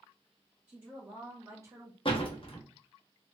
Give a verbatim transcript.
She drew a long, light turtle.